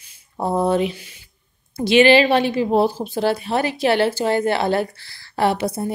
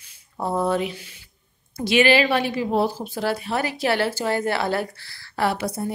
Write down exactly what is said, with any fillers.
और ये रेड वाली भी बहुत खूबसूरत है। हर एक की अलग चॉइस है, अलग पसंद है।